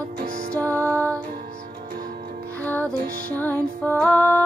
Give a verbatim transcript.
The stars, look how they shine for